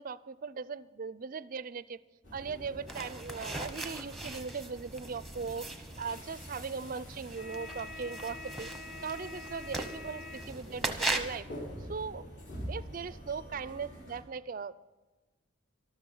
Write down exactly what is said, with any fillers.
of people doesn't visit their relative. Earlier, there were time uh, every day you see relative visiting your home, uh, just having a munching, you know, talking, gossiping. Nowadays, it's not there. Everyone is busy with their digital life. So, if there is no kindness left, like uh,